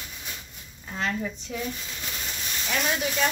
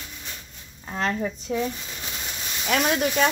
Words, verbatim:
আর হচ্ছে এর মধ্যে দুটা